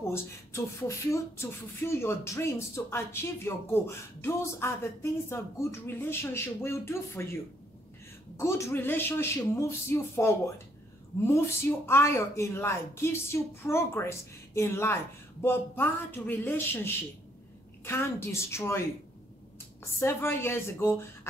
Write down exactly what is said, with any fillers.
to fulfill to fulfill your dreams, to achieve your goal. Those are the things that good relationship will do for you. Good relationship moves you forward, moves you higher in life, gives you progress in life. But bad relationship can destroy you. Several years ago,